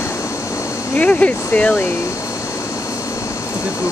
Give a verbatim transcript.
You're silly.